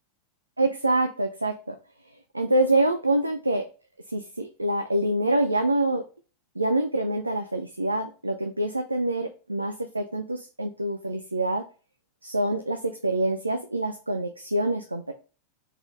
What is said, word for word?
Exacto, exacto. Entonces llega un punto en que si, si la, el dinero ya no, ya no incrementa la felicidad, lo que empieza a tener más efecto en, tus, en tu felicidad son las experiencias y las conexiones con personas.